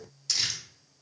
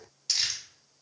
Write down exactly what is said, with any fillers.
(no speech)